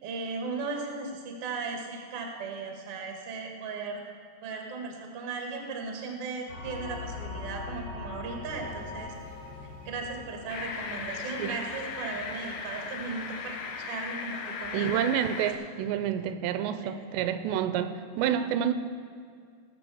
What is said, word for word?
eh, uno a veces necesita ese escape, o sea, ese poder, poder conversar con alguien, pero no siempre tiene la posibilidad como, como ahorita. Entonces, gracias por esa recomendación, Sí. gracias por haberme dedicado estos minutos para escucharme y compartir conmigo. Igualmente, igualmente, hermoso, te agradezco un montón. Bueno, te mando